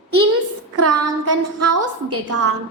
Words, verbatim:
ഇൻസ് ക്രാങ്കൻഹൗസ് ഗെഗാൻ.